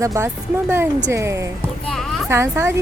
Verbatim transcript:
Basma bence. Sen sadece